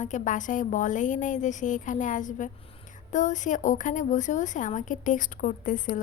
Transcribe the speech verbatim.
আমাকে বাসায় বলেই নাই যে সে এখানে আসবে। তো সে ওখানে বসে, বসে আমাকে টেক্সট করতেছিল।